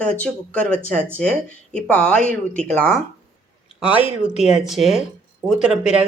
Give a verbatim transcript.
பற்ற வச்சு குக்கர் வச்சாச்சு. இப்போ ஆயில் ஊற்றிக்கலாம். ஆயில் ஊற்றியாச்சு. ஊற்றுற பிறகு